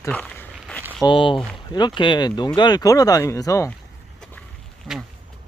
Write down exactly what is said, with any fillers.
어, 이렇게 농가를 걸어 다니면서